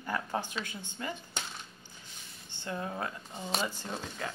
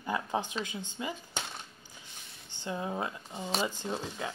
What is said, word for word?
at Foster and Smith. So uh, let's see what we've got.